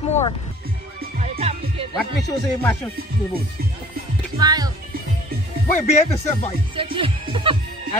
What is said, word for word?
More. What me should say, my shoes? Smile. Wait, be able to survive.